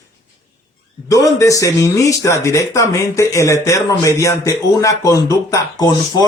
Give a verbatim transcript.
donde se ministra directamente el Eterno mediante una conducta conforme